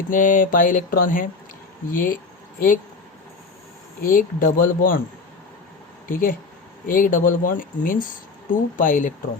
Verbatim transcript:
कितने pi electron हैं, ये एक एक डबल बॉन्ड, ठीक है, एक double bond means to pi electron,